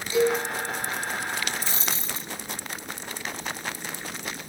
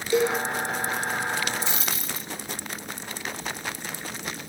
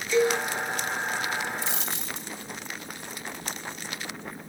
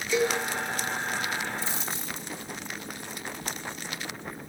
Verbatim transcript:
(no speech)